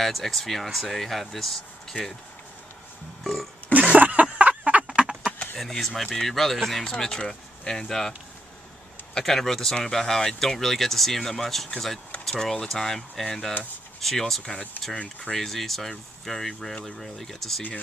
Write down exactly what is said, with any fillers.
dad's ex-fiance had this kid. And he's my baby brother. His name's Mitra. And uh, I kind of wrote the song about how I don't really get to see him that much because I tour all the time. And uh, she also kind of turned crazy, so I very rarely, rarely get to see him.